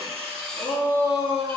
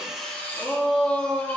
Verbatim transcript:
Oh.